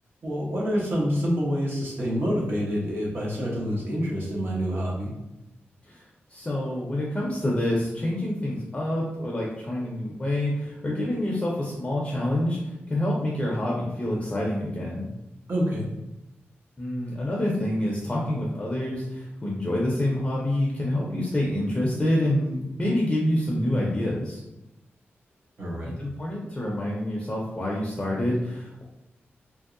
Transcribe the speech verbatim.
Well, what are some simple ways to stay motivated if I start to lose interest in my new hobby? So, when it comes to this, changing things up or like trying a new way or giving yourself a small challenge can help make your hobby feel exciting again. Mm, another thing is talking with others who enjoy the same hobby can help you stay interested and maybe give you some new ideas. It's important to reminding yourself why you started